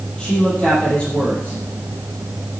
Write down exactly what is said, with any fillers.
She looked up at his words.